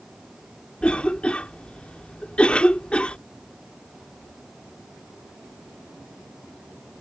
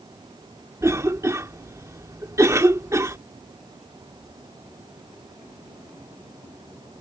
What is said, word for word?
(no speech)